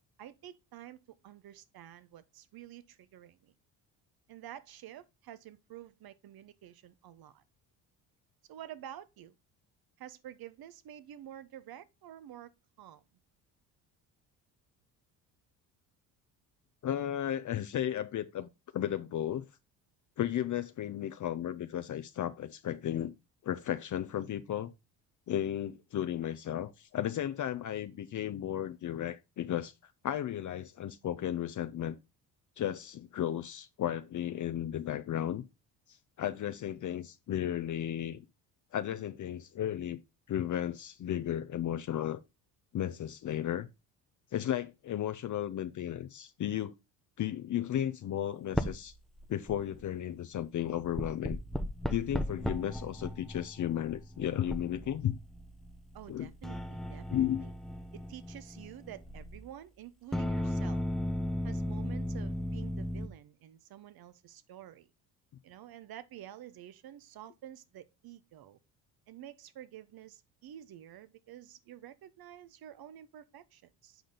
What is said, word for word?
I take time to understand what's really triggering me. And that shift has improved my communication a lot. So, what about you? Has forgiveness made you more direct or more calm? Uh, I say a bit of a bit of both. Forgiveness made me calmer because I stopped expecting perfection from people, including myself. At the same time, I became more direct because I realized unspoken resentment just grows quietly in the background. Addressing things clearly, addressing things early prevents bigger emotional messes later. It's like emotional maintenance. Do you do you, you clean small messes before you turn into something overwhelming? Do you think forgiveness also teaches humanity? Yeah, humility. Oh, definitely, definitely. It teaches you that everyone, including yourself, has moments of being the villain in someone else's story. You know, and that realization softens the ego and makes forgiveness easier because you recognize your own imperfections.